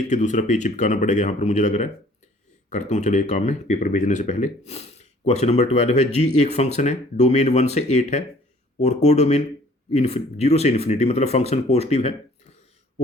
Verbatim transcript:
के दूसरा पेज चिपकाना पड़ेगा यहाँ पर मुझे लग रहा है। करता हूँ चलो एक काम में पेपर भेजने से पहले। क्वेश्चन नंबर ट्वेल्व है, जी एक फंक्शन है, डोमेन वन से एट है और को डोमेन जीरो से इन्फिनिटी, मतलब फंक्शन पॉजिटिव है